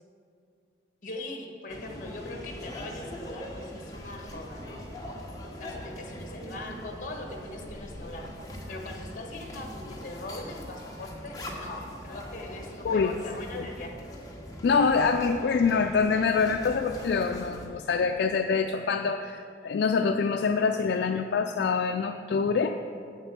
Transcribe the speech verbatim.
Yo, por ejemplo, yo creo que te roban el celular, pues es una roba, ¿no? Las aplicaciones del banco, todo lo que tienes que restaurar. Pero cuando estás viajando y te roban el pasaporte, no te eres buena del viaje. No, a mí, pues no, donde me roban el pasaporte yo no sabría qué hacer. De hecho, cuando nosotros fuimos en Brasil el año pasado, en octubre,